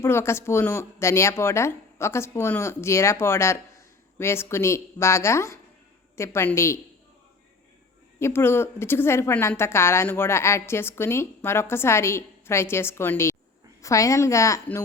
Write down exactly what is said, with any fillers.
ఇప్పుడు ఒక స్పూను ధనియా పౌడర్, ఒక స్పూను జీరా పౌడర్ వేసుకుని బాగా తిప్పండి. ఇప్పుడు రుచికి సరిపడినంత కారాన్ని కూడా యాడ్ చేసుకుని మరొకసారి ఫ్రై చేసుకోండి. ఫైనల్గా